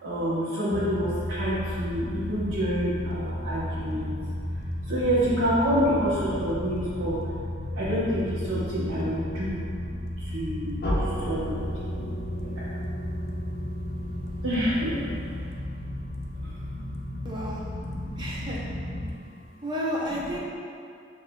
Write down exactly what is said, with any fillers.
um, somebody was kind to me even during our arguments. So yes, you can call me all sorts of names, but I don't think it's something I would do to somebody. Wow. Well, I think